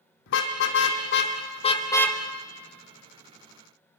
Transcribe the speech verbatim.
(no speech)